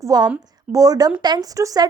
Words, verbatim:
bookworm, boredom tends to set